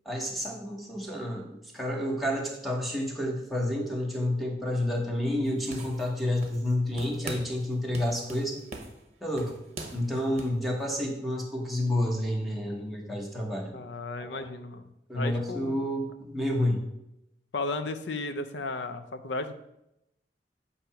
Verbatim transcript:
Aí você sabe como funciona. Os cara, o cara, tipo, tava cheio de coisa pra fazer, então não tinha muito tempo pra ajudar também, e eu tinha contato direto com um cliente, aí eu tinha que entregar as coisas. É louco. Então, já passei por umas poucas e boas aí, né, no mercado de trabalho. Ah, imagino, mano. Foi um Aí, tipo, negócio meio ruim. falando desse, dessa faculdade,